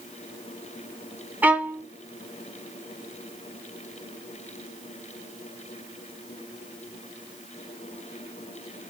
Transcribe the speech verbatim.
(no speech)